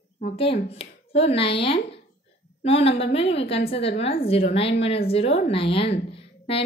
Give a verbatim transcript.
Okay, so nine, no number means we consider that one as zero. nine minus zero, nine. nine